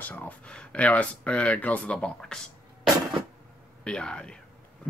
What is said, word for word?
myself. Anyways, it goes in the box. Yay.